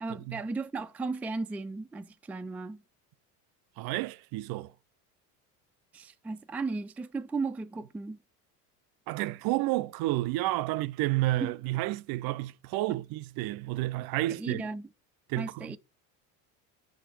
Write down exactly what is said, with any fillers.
Aber ja, wir durften auch kaum Fernsehen, als ich klein war. Ah, echt? Wieso? Ich weiß auch nicht, ich durfte nur Pumuckl gucken. Ah, der Pumuckl, ja, da mit dem, äh, wie heißt der? Glaube ich, Paul hieß der, oder äh, Der heißt der. Eder, Der, heißt der Ko- Eder.